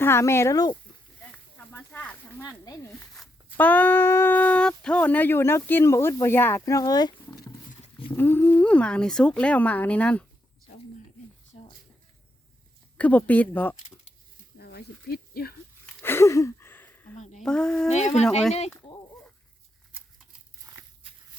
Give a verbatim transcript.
หาแม่แล้วลูกธรรมชาติทั้งนั้นได้นี่ป้าโทษแนวอยู่แนวกินบ่อึดบ่อยากพี่น้องเอ้ยหมากนี่ซุกแล้วหมากนี่นั่นชอบหมากเลยชอบคือบ่ปิดบ่เราไว้สิปิดอยู่ป้าพี่น้องเอ้ย